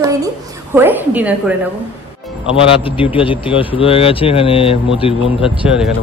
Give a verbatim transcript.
হয়ে ডিনার করে নেব। আমার রাতের ডিউটি আজকে থেকে শুরু হয়ে গেছে। এখানে মতির বোন খাচ্ছে আর এখানে